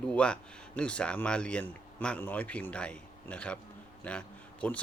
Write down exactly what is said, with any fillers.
ดูว่านักศึกษามาเรียนมากน้อยเพียงใดนะครับนะผล